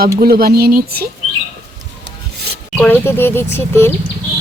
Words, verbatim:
সবগুলো বানিয়ে নিচ্ছি। কড়াইতে দিয়ে দিচ্ছি তেল।